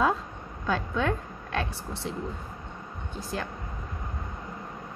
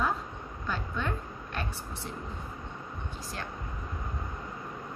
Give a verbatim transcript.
empat per X kuasa dua. Okey, siap.